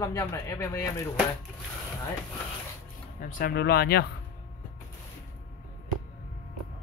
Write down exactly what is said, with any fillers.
năm mươi lăm này, ép em em đầy đủ này. Đấy. Em xem đôi loa nhá.